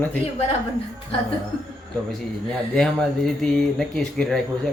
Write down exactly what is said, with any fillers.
નથી બરાબર નથી તો પછી ત્યાં દેહમાં રીતિ નક્કી કરી રાખ્યું છે